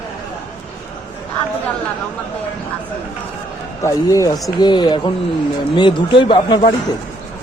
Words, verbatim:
তাই আজকে এখন মেয়ে দুটোই আপনার বাড়িতে?